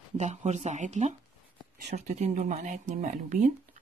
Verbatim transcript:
ده غرزة عدلة، الشرطتين دول معناها اتنين مقلوبين